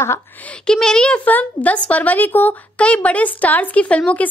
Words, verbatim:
कहा कि मेरी ये फिल्म दस फरवरी को कई बड़े स्टार्स की फिल्मों के